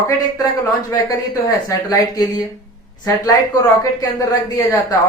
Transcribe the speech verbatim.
Rocket एक तरह का लॉन्च व्हीकल ही तो है सैटेलाइट के लिए। सैटेलाइट को रॉकेट के अंदर रख दिया जाता है